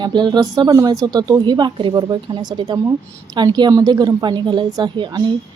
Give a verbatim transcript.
आपल्याला रस्सा बनवायचा होता तोही भाकरीबरोबर खाण्यासाठी, त्यामुळं आणखी यामध्ये गरम पाणी घालायचं आहे आणि